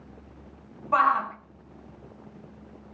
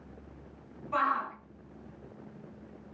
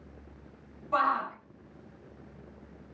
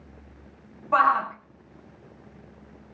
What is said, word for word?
Fuck!